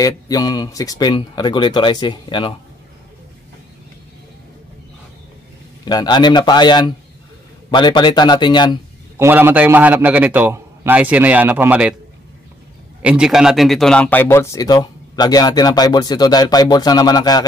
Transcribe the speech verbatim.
yung six pin regulator I C. Yan o. Yan, anim na paa yan. Bali palitan natin yan. Kung wala man tayong mahanap na ganito, na I C na yan, na pamalit, inject natin dito ng five volts ito. Lagyan natin ng five volts ito dahil five volts na naman ang kaya